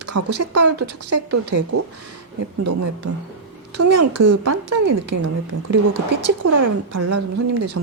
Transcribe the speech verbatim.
가구 색깔도 착색도 되고 예쁜, 너무 예쁜. 투명 그 반짝이 느낌이 너무 예뻐요. 그리고 그 피치 코랄을 발라주면 손님들이